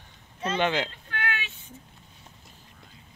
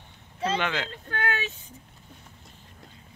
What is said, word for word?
I love it.